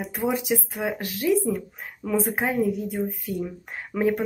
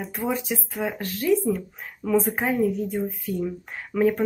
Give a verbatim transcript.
Творчество жизни, музыкальный видеофильм. Мне